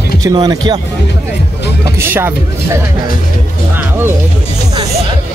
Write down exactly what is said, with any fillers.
Continuando aqui, ó. Ó que chave. Ah, ô louco.